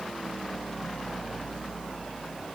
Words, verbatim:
(no speech)